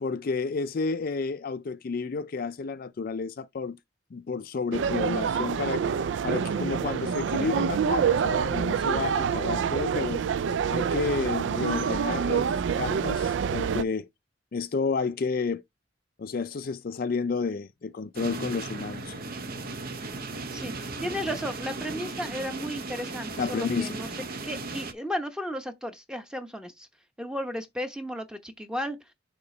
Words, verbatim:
porque ese eh, autoequilibrio que hace la naturaleza por, por sobrepoblación para, para que como cuando se equilibra, hay que, esto hay que, o sea, esto se está saliendo de, de control con los humanos. Sí, tienes razón, la premisa era muy interesante, la solo premisa. Que no sé qué, y bueno, fueron los actores, ya, seamos honestos, el Wolverine es pésimo, la otra chica igual,